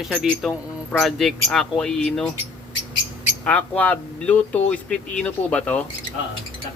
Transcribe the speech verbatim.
siya ditong project Aqua Ino. Aqua Bluetooth split Ino po ba to? Oo.